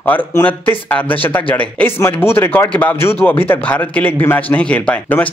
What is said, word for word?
और उनतीस अर्धशतक जड़े। इस मजबूत रिकॉर्ड के बावजूद वो अभी तक भारत के लिए एक भी मैच नहीं खेल पाए।